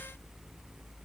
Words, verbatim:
(no speech)